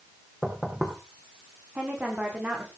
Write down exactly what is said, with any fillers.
Henry Dunbar did not